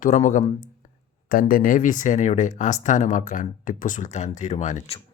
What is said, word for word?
തുറമുഖം തൻ്റെ നേവി സേനയുടെ ആസ്ഥാനമാക്കാൻ ടിപ്പു സുൽത്താൻ തീരുമാനിച്ചു.